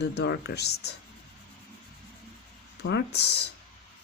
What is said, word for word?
the darkest parts